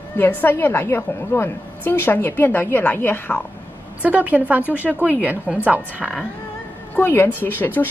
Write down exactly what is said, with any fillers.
脸色越来越红润，精神也变得越来越好。这个偏方就是桂圆红枣茶。桂圆其实就是